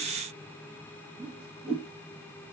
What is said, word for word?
(no speech)